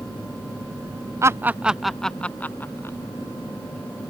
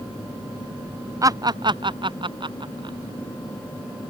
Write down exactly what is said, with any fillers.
(no speech)